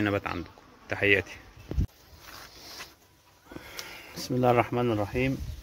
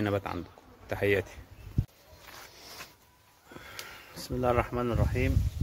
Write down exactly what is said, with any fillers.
نبات عندكم. تحياتي. بسم الله الرحمن الرحيم.